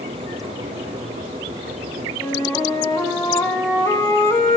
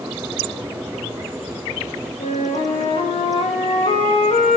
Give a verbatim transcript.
(no speech)